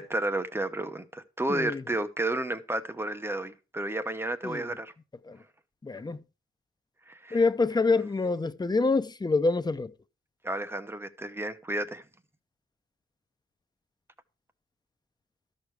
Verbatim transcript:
Esta era la última pregunta. Estuvo sí. divertido, quedó en un empate por el día de hoy, pero ya mañana te sí, voy a ganar. Bueno. Muy bien, pues Javier, nos despedimos y nos vemos al rato. Chao Alejandro, que estés bien, cuídate.